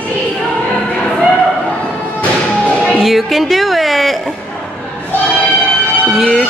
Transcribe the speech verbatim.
You can do it. You